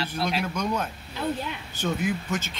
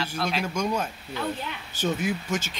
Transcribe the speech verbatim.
You're okay. looking at boom light. Yeah. Oh, yeah. So if you put your